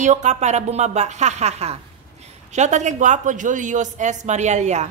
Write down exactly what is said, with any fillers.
Iyo ka para bumaba, ha ha ha. Shoutout kay Guapo Julius S. Marialia.